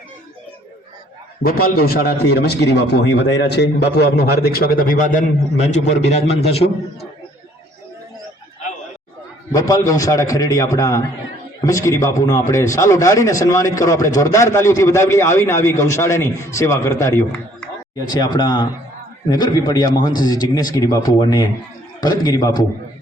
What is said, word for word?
ગોપાલ ગૌશાળાથી રમેશગીરી બાપુ અહીં વધાર્યા છે. બાપુ આપનું હાર્દિક સ્વાગત, અભિવાદન. મંચ ઉપર બિરાજમાન થશો. ગોપાલ ગૌશાળા ખેરડી આપણા રમેશગીરી બાપુનો આપણે સાલો ઢાળીને સન્માનિત કરો. આપણે જોરદાર તાલીઓથી વધાવી આવીને આવી ગૌશાળાની સેવા કરતા રહ્યો છે આપણા નગર પીપળિયા મહંતજી જિગ્નેશગીરી બાપુ અને ભરતગીરી બાપુ.